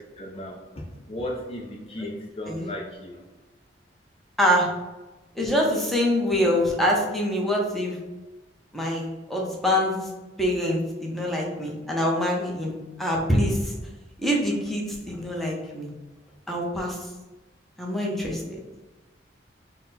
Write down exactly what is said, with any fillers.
And now, what if the kids don't Okay. like you? Ah, it's just the same way of asking me what if my husband's parents did not like me and I'll marry him. Ah, please. If the kids did not like me, I'll pass. I'm not interested.